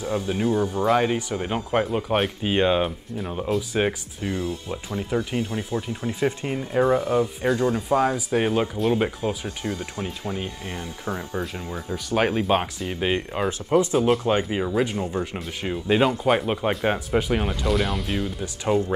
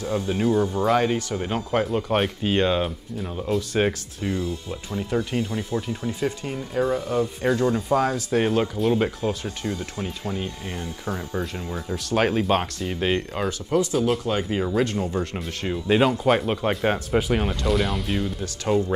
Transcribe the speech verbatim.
of the newer variety, so they don't quite look like the uh, you know, the oh six to what, twenty thirteen, twenty fourteen, twenty fifteen era of Air Jordan fives. They look a little bit closer to the twenty twenty and current version, where they're slightly boxy. They are supposed to look like the original version of the shoe. They don't quite look like that, especially on a toe down view. This toe